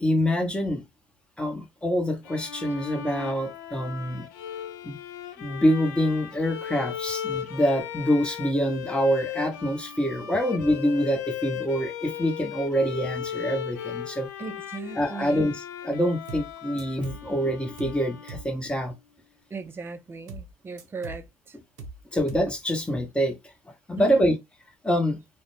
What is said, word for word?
Imagine um, all the questions about um, building aircrafts that goes beyond our atmosphere. Why would we do that if we or if we can already answer everything? So I, I don't Exactly. I don't think we've already figured things out. Exactly. You're correct. So that's just my take. Uh, by the way, um,